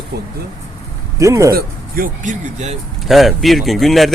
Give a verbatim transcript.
kondu. Dün mü? Yok bir gün yani. He bir gün günlerden